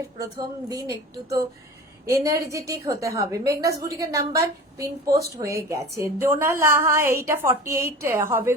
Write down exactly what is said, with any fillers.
প্রথম দিন একটু তো এনার্জেটিক হতে হবে। মেঘনাস বুটিকের নাম্বার পিন পোস্ট হয়ে গেছে। ডোনা লাহা এইটা ফর্টি এইট হবে